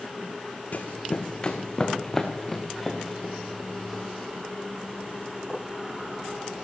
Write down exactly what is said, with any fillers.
(no speech)